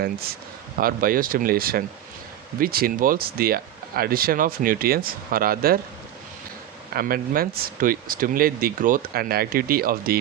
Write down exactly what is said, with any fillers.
or biostimulation, which involves the addition of nutrients or other amendments to stimulate the growth and activity of the